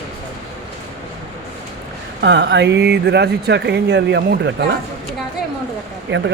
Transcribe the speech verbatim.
ఇది రాసి ఇచ్చాక ఏం చేయాలి? అమౌంట్ కట్టాలా? ఎంత